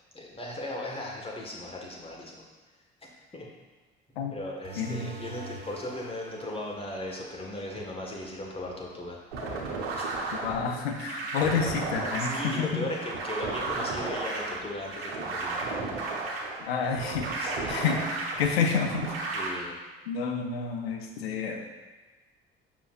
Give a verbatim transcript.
Eh, no, es, es rarísimo, es rarísimo, es rarísimo. Pero este, yo no, por suerte no, no he probado nada de eso, pero una vez mi mamá sí hicieron probar tortuga. Wow, pobrecita. Sí, lo peor es que, que lo había conocido ella la tortuga antes de que me Ay, sí. Qué feo. Sí. No, no, este...